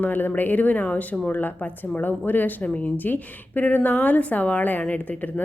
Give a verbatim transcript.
അതുപോലെ നമ്മുടെ എരിവിന് ആവശ്യമുള്ള പച്ചമുളകും ഒരു കഷ്ണം ഇഞ്ചി പിന്നെ ഒരു നാല് സവാളയാണ് എടുത്തിട്ടിരുന്നത്.